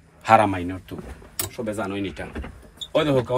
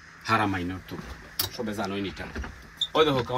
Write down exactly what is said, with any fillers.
হারা মাইনর তো সবে জানোই নিটা ওই দেখো